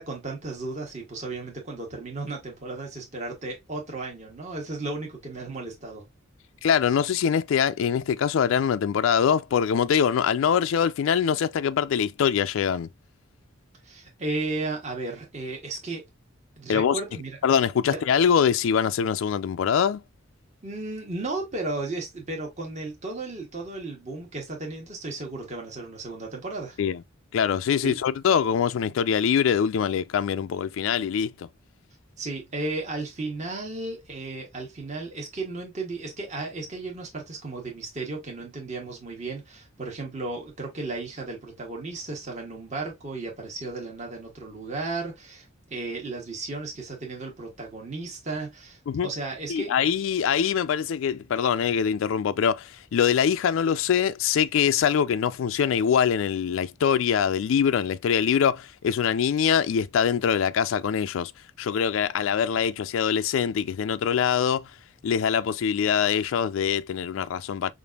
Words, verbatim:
con tantas dudas y pues obviamente cuando termina una temporada es esperarte otro año, ¿no? Eso es lo único que me ha molestado. Claro, no sé si en este, a- en este caso harán una temporada dos porque como te digo, no- al no haber llegado al final, no sé hasta qué parte de la historia llegan. Eh, a ver, eh, es que Pero vos, recuerdo, eh, mira, perdón, ¿escuchaste eh, algo de si van a hacer una segunda temporada? mm, no, pero, es- pero con el todo el todo el boom que está teniendo, estoy seguro que van a hacer una segunda temporada. Bien. Claro, sí, sí, Sí, sobre todo como es una historia libre, de última le cambian un poco el final y listo. sí, eh, al final, eh, al final, es que no entendí, es que, ah, es que hay unas partes como de misterio que no entendíamos muy bien. Por ejemplo, creo que la hija del protagonista estaba en un barco y apareció de la nada en otro lugar. Eh, las visiones que está teniendo el protagonista. O Ujú. sea, es Sí, que ahí, ahí me parece que, perdón, eh, que te interrumpo, pero lo de la hija no lo sé, sé que es algo que no funciona igual en el- la historia del libro, en la historia del libro es una niña y está dentro de la casa con ellos. Yo creo que al haberla hecho así adolescente y que esté en otro lado, les da la posibilidad a ellos de tener una razón para